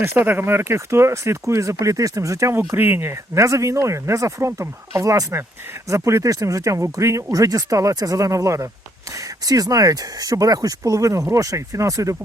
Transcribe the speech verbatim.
В Штатах Америки, хто слідкує за політичним життям в Україні, не за війною, не за фронтом, а власне за політичним життям в Україні уже дістала ця зелена влада. Всі знають, що бере хоч половину грошей фінансової допомоги